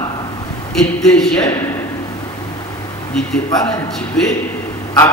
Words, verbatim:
et deuxième, il n'était pas un petit peu